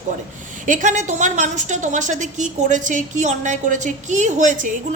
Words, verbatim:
করে। এখানে তোমার মানুষটা তোমার সাথে কি করেছে, কি অন্যায় করেছে, কি হয়েছে, এগুলো